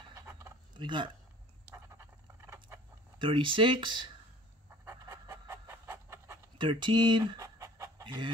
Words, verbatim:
We got thirty-six, thirteen, and